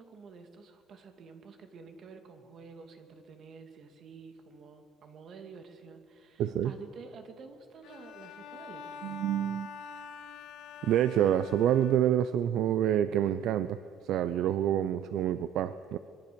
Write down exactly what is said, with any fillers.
como de estos pasatiempos que tienen que ver con juegos y entretenerse así, como a modo de diversión. ¿A ti Exacto. te, a ti te gusta la, la sopa de letras? De hecho, la sopa de letras es un juego que, que me encanta. O sea, yo lo jugaba mucho con mi papá, ¿no?